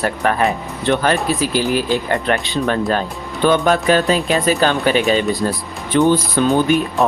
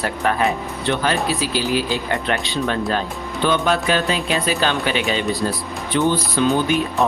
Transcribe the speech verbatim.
सकता है जो हर किसी के लिए एक अट्रैक्शन बन जाए। तो अब बात करते हैं कैसे काम करेगा ये बिजनेस। जूस, स्मूदी और